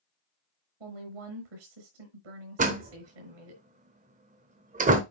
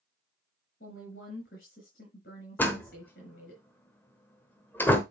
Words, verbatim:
Only one persistent burning sensation made it